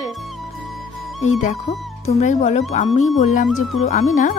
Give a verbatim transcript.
এই দেখো তোমরাই বলো, আমি বললাম যে পুরো, আমি না